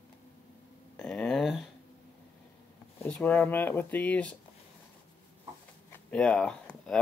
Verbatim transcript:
Eh, is where I'm at with these. Yeah.